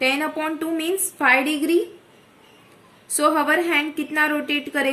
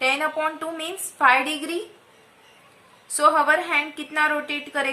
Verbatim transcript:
Ten upon two means five degree. सो हवर hand कितना rotate करेगा?